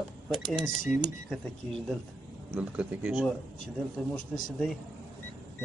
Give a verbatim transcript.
په ان سی وي کې کته کېږي دلته دلته کته کېږي چې دلته موږ تاسې دی